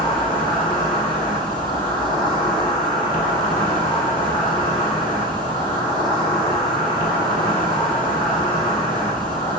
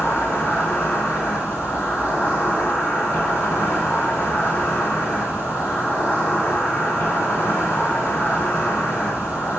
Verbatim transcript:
(no speech)